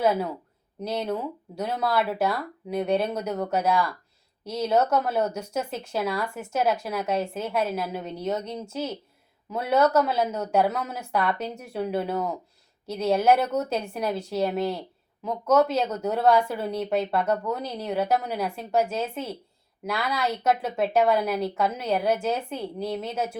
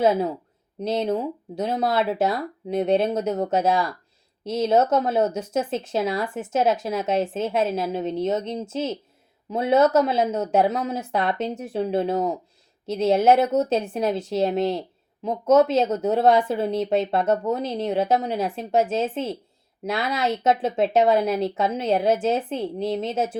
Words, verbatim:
నేను దునుమాడుట నువ్వెరంగుదువు కదా. ఈ లోకములో దుష్ట శిక్షణ శిష్ట రక్షణకై శ్రీహరి నన్ను వినియోగించి ముల్లోకములందు ధర్మమును స్థాపించుచుండును. ఇది ఎల్లరికూ తెలిసిన విషయమే. ముక్కోపియగు దూర్వాసుడు నీపై పగపూని నీ వ్రతమును నశింపజేసి నానా ఇక్కట్లు పెట్టవలనని కన్ను ఎర్రజేసి నీ మీద చూ